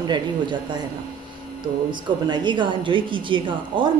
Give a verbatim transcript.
Ready हो जाता है ना। तो इसको बनाइएगा, एंजॉय कीजिएगा। और